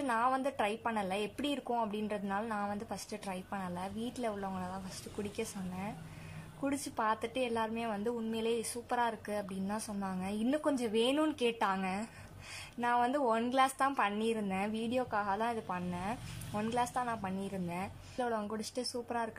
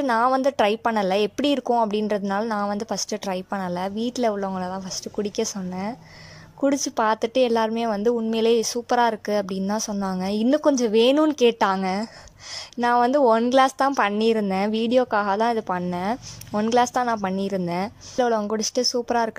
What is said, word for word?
நான் வந்து ட்ரை பண்ணலை, எப்படி இருக்கும் அப்படின்றதுனால நான் வந்து ஃபஸ்ட்டு ட்ரை பண்ணலை. வீட்டில் உள்ளவங்கள தான் ஃபஸ்ட்டு குடிக்க சொன்னேன். குடித்து பார்த்துட்டு எல்லாருமே வந்து உண்மையிலே சூப்பராக இருக்குது அப்படின்னு தான் சொன்னாங்க. இன்னும் கொஞ்சம் வேணும்னு கேட்டாங்க. நான் வந்து ஒன் கிளாஸ் தான் பண்ணியிருந்தேன், வீடியோக்காக தான் இது பண்ணேன். ஒன் கிளாஸ் தான் நான் பண்ணியிருந்தேன். உள்ளவங்க குடிச்சிட்டு சூப்பராக இருக்குது